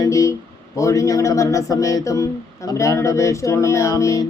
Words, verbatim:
ഇപ്പോഴും ഞങ്ങളുടെ മരണസമയത്തും തമ്പുരാനോട് അപേക്ഷിച്ചുകൊള്ളണമേ. ആമേൻ.